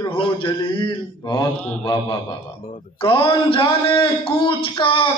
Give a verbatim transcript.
हो जलील। बहुत खूब, वाह वाह वाह। कौन जाने कूच का